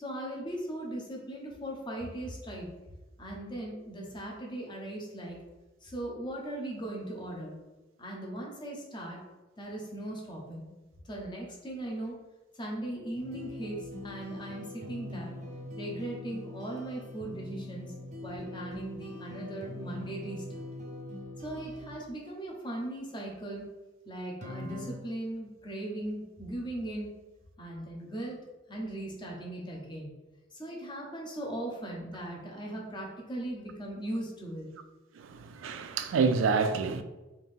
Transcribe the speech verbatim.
So I will be so disciplined for five days straight. And then the Saturday arrives like, so what are we going to order? And once I start, there is no stopping. So the next thing I know, Sunday evening hits and I am sitting there regretting all my food decisions while planning the another Monday restart. So it has become a funny cycle like a discipline, craving, giving in, and then guilt and restarting it again. So it happens so often that I have practically become used to it. Exactly.